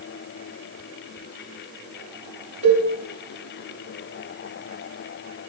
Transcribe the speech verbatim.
(no speech)